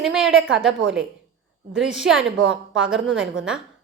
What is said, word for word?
സിനിമയുടെ കഥ പോലെ ദൃശ്യാനുഭവം പകർന്നു നൽകുന്ന